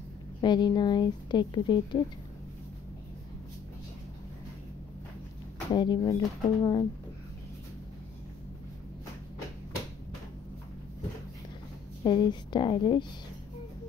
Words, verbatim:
very nice decorated, very wonderful one. Very stylish.